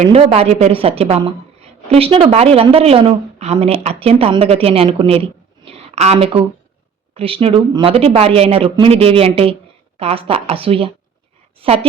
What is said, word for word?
రెండవ భార్య పేరు సత్యభామ. కృష్ణుడు భార్యలందరిలోనూ ఆమెనే అత్యంత అందగతి అని అనుకునేది. ఆమెకు కృష్ణుడు మొదటి భార్య అయిన రుక్మిణీదేవి అంటే కాస్త అసూయ. సత్య